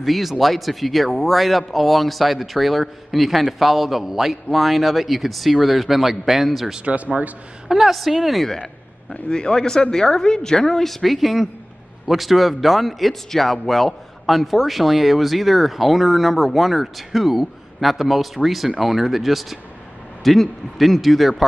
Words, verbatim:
These lights, if you get right up alongside the trailer and you kind of follow the light line of it, you could see where there's been like bends or stress marks. I'm not seeing any of that. Like I said, the R V, generally speaking, looks to have done its job well. Unfortunately, it was either owner number one or two, not the most recent owner, that just didn't didn't do their part.